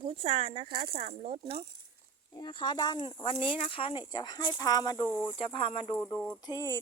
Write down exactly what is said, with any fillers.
พุทรานะคะสามรสเนาะนี่นะคะด้านวันนี้นะคะเนี่ยจะให้พามาดูจะพามาดูดูที่